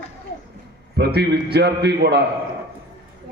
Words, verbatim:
ప్రతి విద్యార్థి కూడా